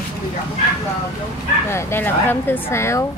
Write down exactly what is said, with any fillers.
Rồi, đây là prompt thứ sáu.